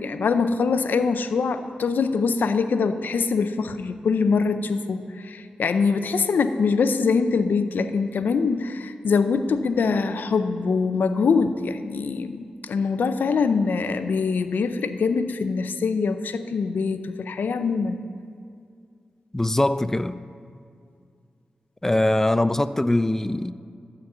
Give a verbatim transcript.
يعني بعد ما تخلّص أي مشروع تفضل تبُص عليه كده وتحس بالفخر كل مرّة تشوفه، يعني بتحس إنك مش بس زيّنت البيت، لكن كمان زوّدته كده حُب ومجهود، يعني الموضوع فعلًا بي بيفرق جامد في النفسية وفي شكل البيت وفي الحياة عمومًا. بالظبط كده. آه، انا انبسطت بال